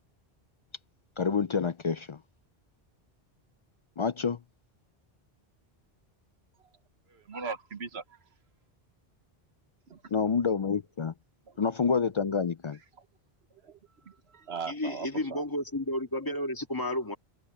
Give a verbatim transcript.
Karibuni tena kesho. Macho? Mbona watukimbiza? No, muda umeisha. Tunafungua the Tanganyika. Ah, hivi hivi Mbongo si ndio ulikwambia leo ni siku maalum?